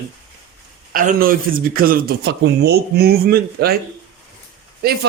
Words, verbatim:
I don't know if it's because of the fucking woke movement, right? They